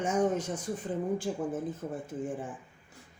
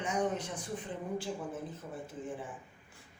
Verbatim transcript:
Por un lado, ella sufre mucho cuando el hijo va a estudiar a,